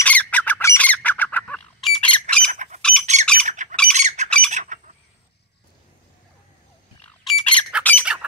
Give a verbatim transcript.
(no speech)